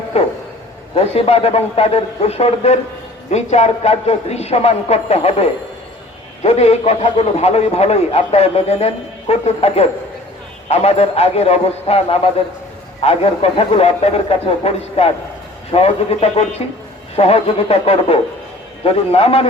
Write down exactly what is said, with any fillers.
ফ্যাসিবাদ এবং তাদের দোসরদের বিচার কার্য দৃশ্যমান করতে হবে। যদি এই কথাগুলো ভালোই ভালোই আপনারা মেনে নেন, করতে থাকেন, আমাদের আগের অবস্থান, আমাদের আগের কথাগুলো আপনাদের কাছে পরিষ্কার। সহযোগিতা করছি, সহযোগিতা করব। যদি না মানে